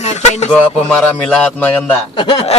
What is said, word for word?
Gwapo, marami, lahat maganda.